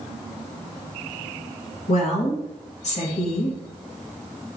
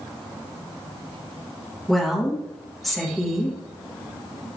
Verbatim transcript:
"Well," said he.